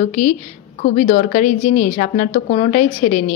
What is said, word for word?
কি খুবই দরকারি জিনিস, আপনার তো কোনোটাই ছেড়েনি।